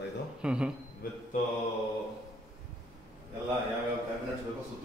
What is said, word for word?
ಇದು ವಿತ್ ಎಲ್ಲ ಯಾವ ಯಾವ ಕ್ಯಾಬಿನೆಟ್ಸ್ ಬೇಕೋ